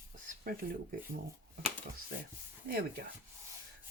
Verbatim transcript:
spread a little bit more across there. There we go.